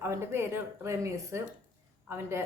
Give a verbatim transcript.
അവൻ്റെ പേര് റമീസ്. അവൻ്റെ